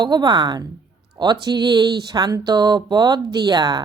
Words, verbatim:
ভগবান অচিরেই শান্ত পথ দিয়া